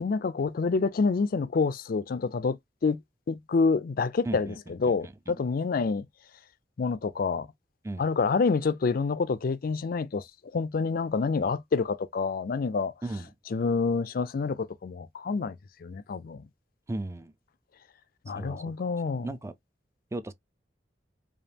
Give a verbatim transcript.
なんかこう、たどりがちな人生のコースをちゃんと辿っていくだけってあれですけど、だと見えないものとか、あるから、ある意味ちょっといろんなことを経験しないと、本当になんか何が合ってるかとか、何が自分幸せになるかとかもわかんないですよね、多分。うん。なるほど。なんか、陽太